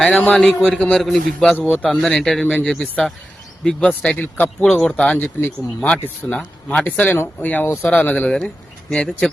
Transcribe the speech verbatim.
అయినమ్మా నీ కోరిక మేరకు నీ బిగ్ బాస్ పోతా, అందరిని ఎంటర్టైన్మెంట్ చేపిస్తా, బిగ్ బాస్ టైటిల్ కప్ కూడా కొడతా అని చెప్పి నీకు మాట ఇస్తున్నా. మాట ఇస్తలేను, అవసరం అన్నది తెలియదు కానీ నేనైతే చెప్తా.